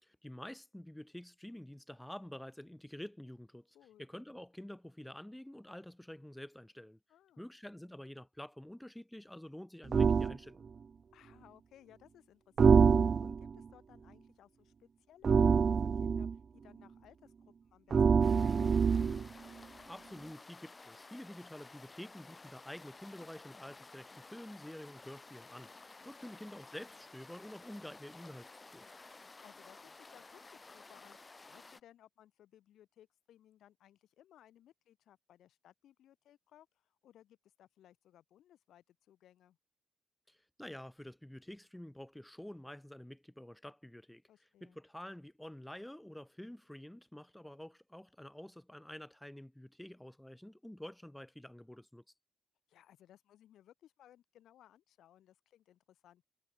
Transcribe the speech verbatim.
Die meisten Bibliotheks-Streaming-Dienste haben bereits einen integrierten Jugendschutz. Ihr Cool. könnt aber auch Kinderprofile anlegen und Altersbeschränkungen selbst einstellen. Die Ah. Möglichkeiten sind aber je nach Plattform unterschiedlich, also lohnt sich ein Blick in die Einstellungen. Ah, okay, ja, das ist interessant. Und gibt es dort dann eigentlich auch so spezielle Fragen für Kinder, die dann nach Altersgruppen am besten passen? Absolut, die gibt es. Viele digitale Bibliotheken bieten da eigene Kinderbereiche mit altersgerechten Filmen, Serien und Hörspielen an. Dort können die Kinder auch selbst stöbern und auf ungeeignete Inhalte stoßen. Also das hört sich ja wirklich super an. Weißt du denn, ob man für Bibliotheksstreaming dann eigentlich immer eine Mitgliedschaft bei der Stadtbibliothek braucht oder gibt es da vielleicht sogar bundesweite Zugänge? Naja, für das Bibliotheksstreaming braucht ihr schon meistens eine Mitglied bei eurer Stadtbibliothek. Mit Verstehe. Portalen wie OnLie oder Filmfriend macht aber auch, auch eine aus, dass bei einer teilnehmenden Bibliothek ausreichend, um deutschlandweit viele Angebote zu nutzen. Ja, also das muss ich mir wirklich mal genauer anschauen. Das klingt interessant.